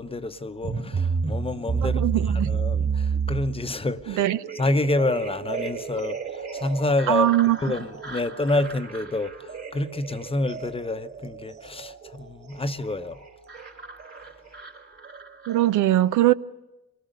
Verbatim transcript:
맘대로 쓰고 몸은 맘대로 쓰는 그런 짓을 네. 자기 개발을 안 하면서 상사가 아. 물론 네, 떠날 텐데도 그렇게 정성을 들여가 했던 게 참 아쉬워요. 그러게요. 그럴